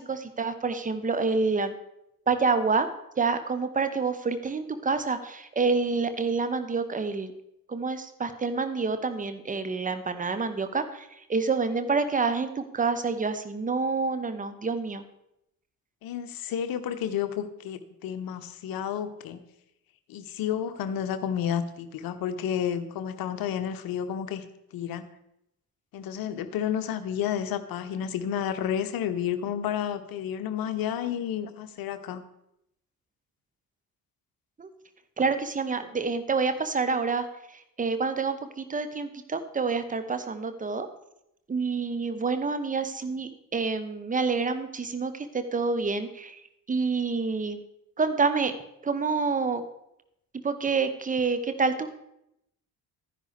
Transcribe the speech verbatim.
cositas, por ejemplo, el payagua, ya como para que vos frites en tu casa, el, el- la mandioca, el, ¿cómo es? Pastel mandioca también, el- la empanada de mandioca, eso venden para que hagas en tu casa y yo así, no, no, no, Dios mío. En serio, porque yo busqué demasiado, busqué. Y sigo buscando esa comida típica porque como estamos todavía en el frío, como que estira. Entonces, eh, pero no sabía de esa página, así que me va a reservir como para pedir nomás ya y hacer acá. Claro que sí, amiga, de- eh, te voy a pasar ahora, eh, cuando tenga un poquito de tiempito, te voy a estar pasando todo. Y bueno, amiga, sí, eh, me alegra muchísimo que esté todo bien. Y contame, ¿cómo, tipo, qué, qué, qué tal tú?